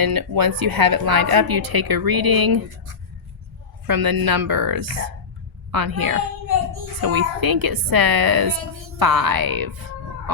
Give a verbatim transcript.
And once you have it lined up, you take a reading from the numbers on here. So we think it says five.